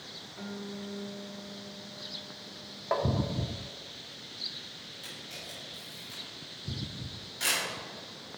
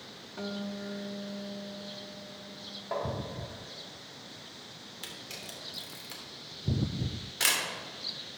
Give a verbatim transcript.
(no speech)